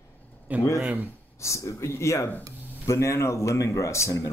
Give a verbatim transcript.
in with, the room. Yeah, banana lemongrass cinnamon.